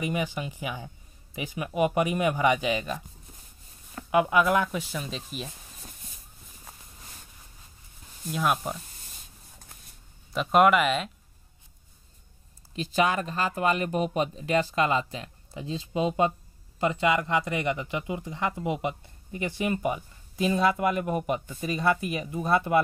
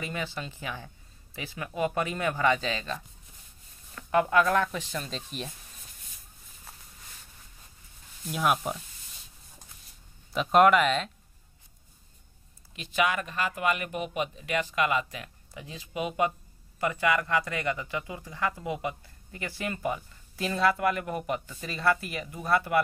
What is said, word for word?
अपरिमेय संख्या है तो इसमें अपरिमेय भरा जाएगा। अब अगला क्वेश्चन देखिए, यहाँ पर तो कह रहा है कि चार घात वाले बहुपद डैश कहलाते हैं, तो जिस बहुपद पर चार घात रहेगा तो चतुर्थ घात बहुपद। देखिए सिंपल, तीन घात वाले बहुपद तो त्रिघातीय, दो घात वाले